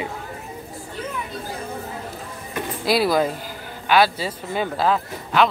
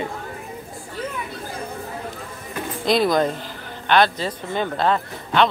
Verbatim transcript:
Anyway, I just remembered I I was